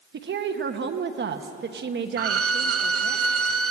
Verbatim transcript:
to carry her home with us, that she may die a shameful death.